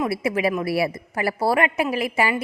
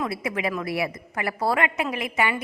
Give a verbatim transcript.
முடித்துவிட முடியாது. பல போராட்டங்களை தாண்டி